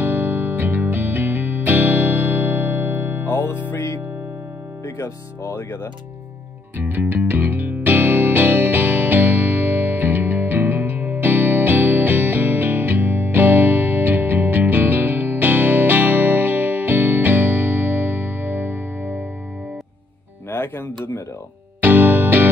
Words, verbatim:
All the three pickups all together. Neck in the middle.